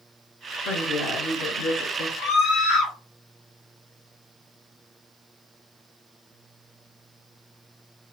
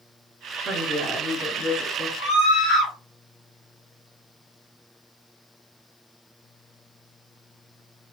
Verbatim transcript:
Maybe I need to visit this.